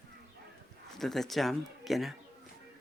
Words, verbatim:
Burada da cam gene.